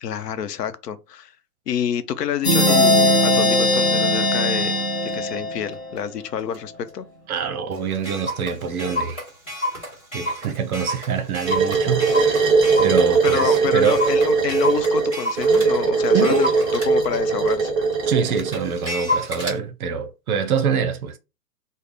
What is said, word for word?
Claro, exacto. ¿Y tú qué le has dicho a tu, a tu amigo entonces acerca de, de que sea infiel? ¿Le has dicho algo al respecto? Ah, no, yo, yo no estoy en posición de, de- de aconsejar a nadie mucho, pero Pero, pues, pero él no, pero él no, él no buscó tu consejo, no, o sea, solo te lo contó como para desahogarse. sí, sí, solo me conozco para hablar, pero, pero de todas maneras, pues.